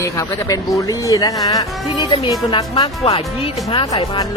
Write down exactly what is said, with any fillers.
นี่ครับก็จะเป็นบูลลี่นะคะที่นี่จะมีสุนัขมากกว่ายี่สิบห้าสายพันธุ์